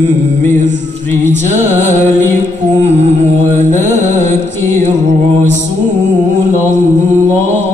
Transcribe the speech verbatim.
من رجالكم ولكن رسول الله